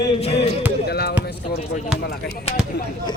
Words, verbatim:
Dala ako ng scoreboard yung malaki.